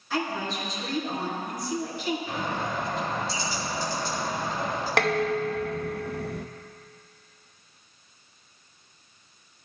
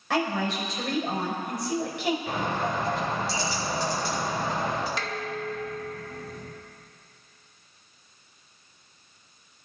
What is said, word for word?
I advise you to read on and see what can.